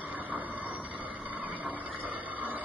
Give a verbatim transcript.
(no speech)